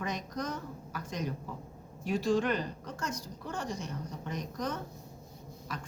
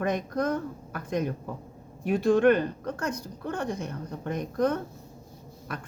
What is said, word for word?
브레이크, 악셀 육 호. 유두를 끝까지 좀 끌어주세요. 그래서 브레이크, 악셀.